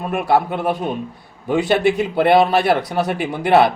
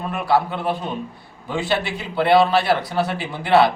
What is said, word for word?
मंडळ काम करत असून भविष्यात देखील पर्यावरणाच्या रक्षणासाठी मंदिरात